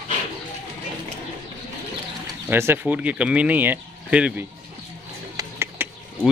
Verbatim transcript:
वैसे फूड की कमी नहीं है, फिर भी